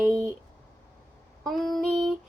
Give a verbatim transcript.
they only